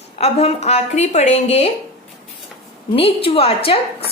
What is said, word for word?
अब हम आखिरी पढ़ेंगे निजवाचक